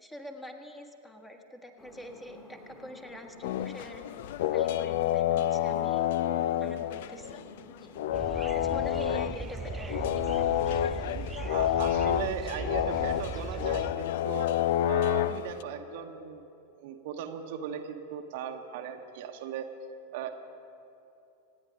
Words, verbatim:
আসলে money is power. তো দেখা যায় যে টাকা-পয়সা রাষ্ট্র-প্রশাসনের প্রভাবশালী করে তুলে হচ্ছে আমি আরাম করতেছি। আমার কাছে মনে হয় এই আইডিয়াটা বেটার আরকি। আসলে আইডিয়াটা বেটার বলা যায়। তুমি দেখো একজন উম, প্রধানমন্ত্রী হলে কিন্তু তার ঘাড়ে আর কি আসলে